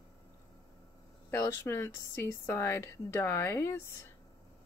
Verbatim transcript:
Embellishments, Seaside Dyes.